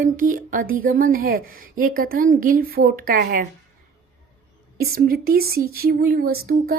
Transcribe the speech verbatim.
की अधिगमन है, ये कथन गिलफोर्ड का है। स्मृति सीखी हुई वस्तु का